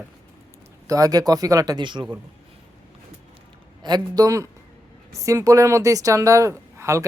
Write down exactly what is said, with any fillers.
তো আগে কফি কালারটা দিয়ে শুরু করব। একদম সিম্পলের মধ্যে স্ট্যান্ডার্ড হালকা